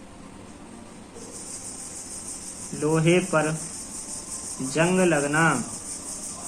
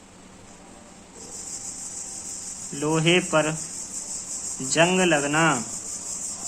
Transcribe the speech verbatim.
लोहे पर जंग लगना,